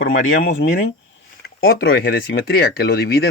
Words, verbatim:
formaríamos, miren, otro eje de simetría que lo divide